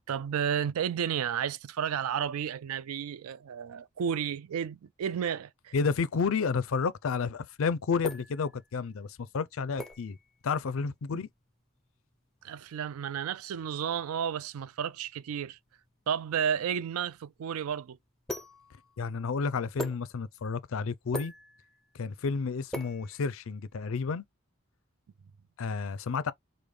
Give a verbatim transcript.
طب آه، انت ايه الدنيا عايز تتفرج على عربي اجنبي آه، كوري ايه ايه دماغك؟ ايه ده؟ في كوري؟ انا اتفرجت على افلام كوري قبل كده وكانت جامده، بس ما اتفرجتش عليها كتير. تعرف افلام كوري؟ افلام، ما انا نفس النظام اه بس ما اتفرجتش كتير. طب آه، ايه دماغك في الكوري برضو؟ يعني انا هقول لك على فيلم مثلا اتفرجت عليه كوري. كان فيلم اسمه سيرشنج تقريبا. آه سمعت